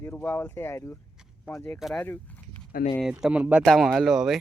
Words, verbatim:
જીરું વાવલ છે આર્યું પાંચે એકર આર્યું અને તમને બતાવવા હાલો હવે